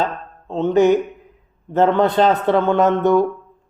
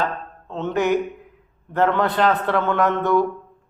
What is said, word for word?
ఉండి ధర్మశాస్త్రమునందు